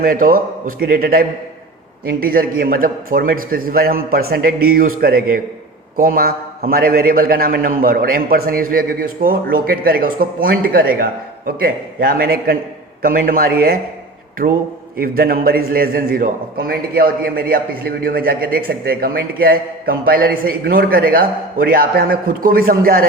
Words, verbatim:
में तो उसकी डेटा टाइप इंटीजर की है, मतलब फॉर्मेट स्पेसिफाई हम परसेंटेज डी यूज़ करेंगे, कोमा हमारे वेरिएबल का नाम है नंबर, और एम परसेंट इसलिए क्योंकि उसको लोकेट करेगा, उसको पॉइंट करेगा। ओके, यहाँ मैंने कमेंट मारी है true if the number is less than zero. Comment क्या होती है मेरी, आप पिछले वीडियो में जाके देख सकते हैं। कमेंट क्या है, कंपाइलर इसे इग्नोर करेगा, और यहाँ पे हमें खुद को भी समझा रहा है